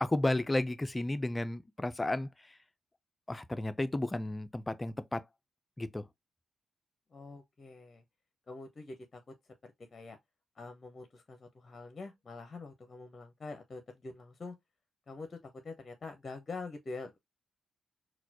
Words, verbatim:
Aku balik lagi ke sini dengan perasaan, "Wah, ternyata itu bukan tempat yang tepat." Gitu. Oke. Kamu tuh jadi takut seperti kayak, eee, memutuskan suatu halnya, malahan waktu kamu melangkah atau terjun langsung, kamu tuh takutnya ternyata gagal gitu ya.